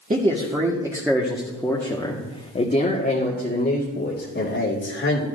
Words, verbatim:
He gives free excursions to poor children, a dinner annual to the newsboys, and aids hundreds